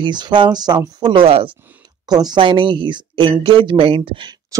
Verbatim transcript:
his fans and followers concerning his engagement